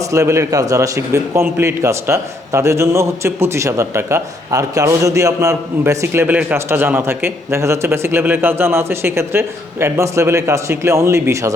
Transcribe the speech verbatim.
লেভেলের কাজ যারা শিখবেন কমপ্লিট কাজটা তাদের জন্য হচ্ছে পঁচিশ হাজার টাকা। আর কারো যদি আপনার বেসিক লেভেলের কাজটা জানা থাকে, দেখা যাচ্ছে বেসিক লেভেলের কাজ জানা আছে, সেক্ষেত্রে অ্যাডভান্স লেভেলের কাজ শিখলে অনলি বিশ হাজার